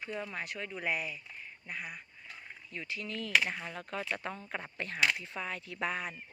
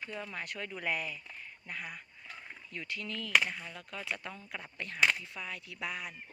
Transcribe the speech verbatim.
เพื่อมาช่วยดูแลนะคะอยู่ที่นี่นะคะแล้วก็จะต้องกลับไปหาพี่ฝ้ายที่บ้าน